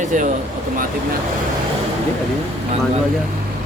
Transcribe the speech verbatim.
Kasi automatic na. Hindi, hindi. Manual yan.